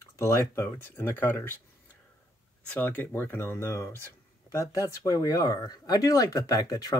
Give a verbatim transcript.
the lifeboats and the cutters. So I'll get working on those. But that's where we are. I do like the fact that Trump